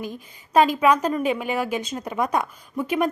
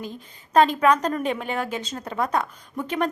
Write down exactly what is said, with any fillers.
తాను ఈ ప్రాంతం నుండి ఎమ్మెల్యేగా గెలిచిన తర్వాత ముఖ్యమంత్రి